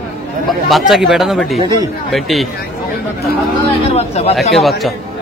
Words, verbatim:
বাচ্চা কি বেটা না বেটি? বেটি। একের বাচ্চা।